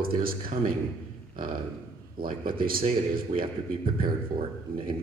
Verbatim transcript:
If there's coming, uh, like what they say it is, we have to be prepared for it and, and